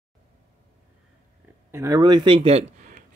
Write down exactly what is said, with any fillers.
And I really think that